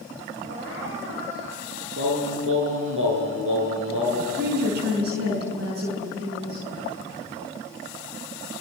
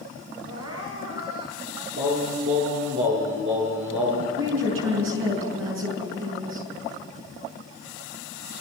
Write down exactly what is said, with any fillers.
Ranger turned his head to Basil and Hills.